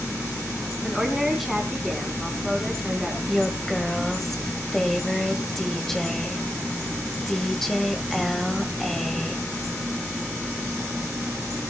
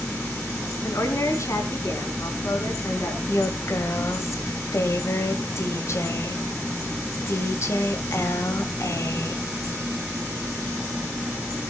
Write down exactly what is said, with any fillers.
An ordinary chat began while Clovis turned up your girl's favorite D J, D J L A.